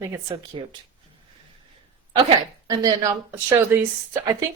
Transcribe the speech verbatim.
I think it's so cute. Okay, and then I'll show these. I think